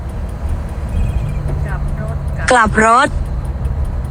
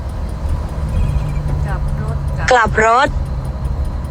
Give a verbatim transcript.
กลับรถกลับรถ